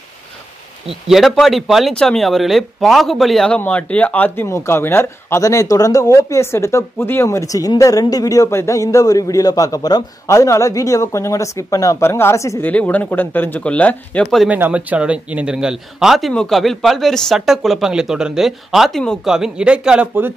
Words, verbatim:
எடப்பாடி பழனிசாமி அவர்களை பாகுபலியாக மாற்றிய அதிமுகவினர், அதனைத் தொடர்ந்து ஓபிஎஸ் எடுத்த புதிய முயற்சி, இந்த ரெண்டு வீடியோ பத்தி தான் இந்த ஒரு வீடியோல பார்க்க போறோம். அதனால வீடியோவை கொஞ்சம் கூட ஸ்கிப் பண்ண பாருங்க. அரசியல் செய்திகளை உடனுக்குடன் தெரிஞ்சுக்கொள்ள எப்போதுமே நம்ம சேனலுடன் இணைந்திருங்கள். அதிமுகவில் பல்வேறு சட்ட குழப்பங்களை தொடர்ந்து அதிமுகவின் இடைக்கால பொதுச்